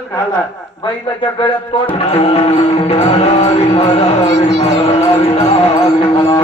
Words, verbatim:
घाला बैलाच्या गळ्यात तोंड